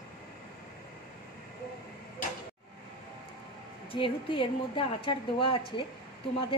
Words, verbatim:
যেহেতু এর মধ্যে আচার দেওয়া আছে, তোমাদের